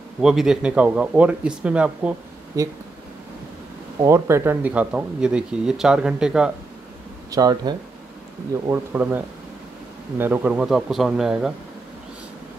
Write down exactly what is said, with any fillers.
वो भी देखने का होगा। और इसमें मैं आपको एक और पैटर्न दिखाता हूँ। ये देखिए, ये चार घंटे का चार्ट है। ये और थोड़ा मैं नैरो करूँगा तो आपको समझ में आएगा।